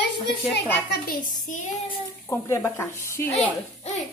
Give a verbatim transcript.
Hoje vou chegar a cabeceira. Comprei abacaxi, ai, olha. Ai.